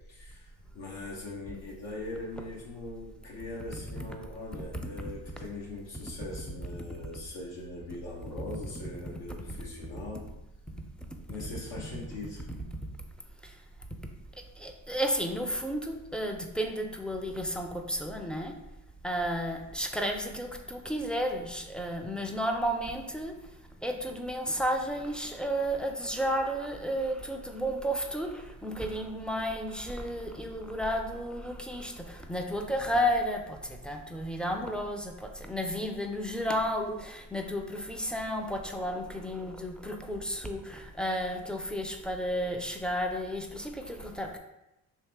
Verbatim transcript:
Mas a minha ideia era mesmo criar assim, olha, que tenhas muito sucesso, na, seja na vida amorosa, seja na vida profissional. Nem sei se faz sentido. É assim, no fundo, uh, depende da tua ligação com a pessoa, não é? Uh, escreves aquilo que tu quiseres, uh, mas normalmente é tudo mensagens uh, a desejar uh, tudo de bom para o futuro, um bocadinho mais uh, elaborado do que isto. Na tua carreira, pode ser na tua vida amorosa, pode ser na vida no geral, na tua profissão, podes falar um bocadinho do percurso uh, que ele fez para chegar a este princípio, aquilo que ele está...